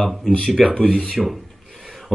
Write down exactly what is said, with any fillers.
Une superposition